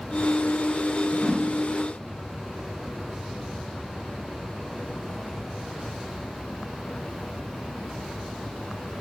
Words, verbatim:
(no speech)